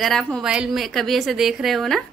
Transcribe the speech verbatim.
अगर आप मोबाइल में कभी ऐसे देख रहे हो ना